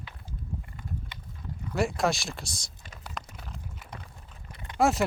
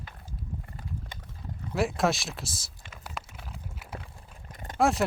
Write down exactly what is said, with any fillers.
Ve kaşlı kız. Aferin.